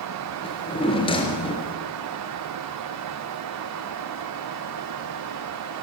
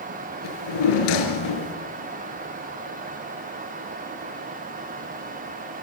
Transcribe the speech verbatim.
(no speech)